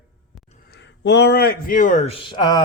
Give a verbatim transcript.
Well, all right, viewers. Uh